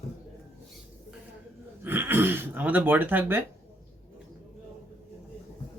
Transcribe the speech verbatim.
আমাদের বডি থাকবে